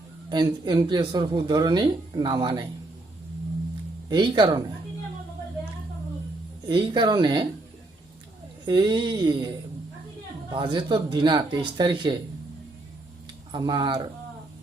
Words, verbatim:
এনপিএসর শুধৰণি নামানে। এই কারণে এই কারণে এই বাজেটর দিনা তেইশ তারিখে আমার